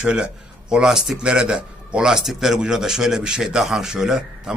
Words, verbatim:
Şöyle o lastiklere de o lastiklerin ucuna da şöyle bir şey daha şöyle, tamam.